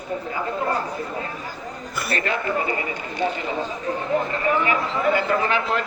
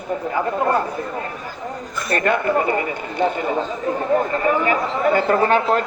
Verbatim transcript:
এটা